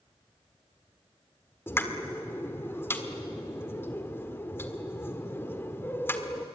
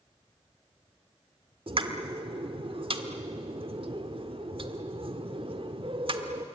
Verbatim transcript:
(no speech)